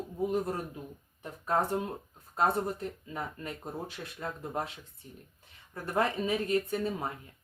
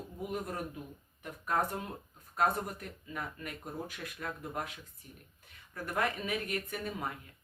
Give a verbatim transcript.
були в роду та вказувати на найкоротший шлях до ваших цілей. Родова енергія – це не магія,